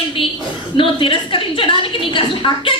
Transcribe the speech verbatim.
నువ్వు తిరస్కరించడానికి నీకు అసలు హక్కే